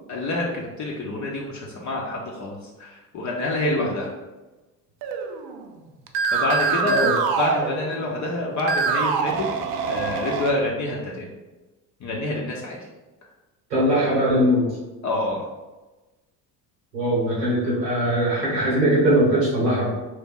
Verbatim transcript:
قال لها كتبت لِك الأغنية دي ومش هاسمّعها لحد خالص، وغنّاها لها هي لوحدها. فبعد كده آه. بعد ما غنّاها لوحدها بعد ما هي ماتت آآ قالت له: "لأ غنّيها أنت تاني، غنّيها للناس عادي." طلّعها بقى للنور. آه. واو! ده كانت تبقى حاجة حزينة جدًا لو ما كانش طلّعها بقى.